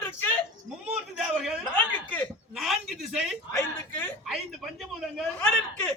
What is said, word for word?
மும்மூர்த்தி தேவர்கள், நான்குக்கு நான்கு திசை, ஐந்துக்கு ஐந்து பஞ்சபூதங்கள், ஆறுக்கு